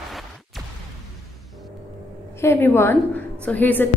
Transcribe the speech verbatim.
Hey everyone, so here's a